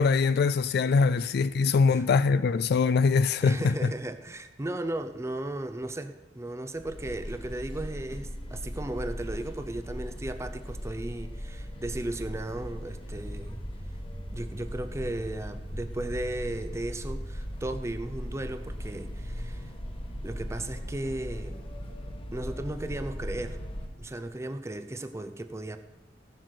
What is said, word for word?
por ahí en redes sociales a ver si es que hizo un montaje de personas y eso. No, no, no, no sé, no, no sé porque lo que te digo es, es así como, bueno, te lo digo porque yo también estoy apático, estoy desilusionado, este, yo, yo creo que ah, después de, de eso todos vivimos un duelo porque lo que pasa es que nosotros no queríamos creer, o sea, no queríamos creer que, se pod- que podía